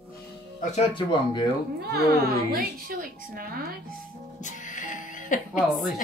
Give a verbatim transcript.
I said to one girl, no, Lake Shillick's nice. Well, at least